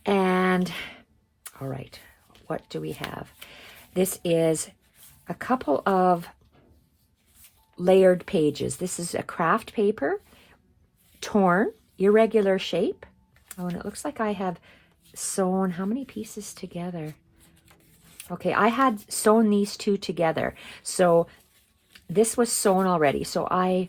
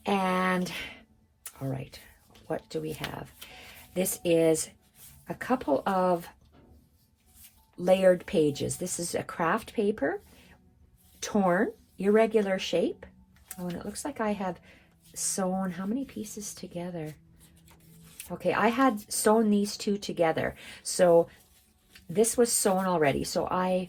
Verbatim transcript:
And, all right, what do we have? This is a couple of layered pages. This is a craft paper, torn, irregular shape. Oh, and it looks like I have sewn how many pieces together? Okay, I had sewn these two together. So this was sewn already. So I